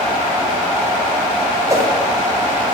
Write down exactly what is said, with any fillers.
(no speech)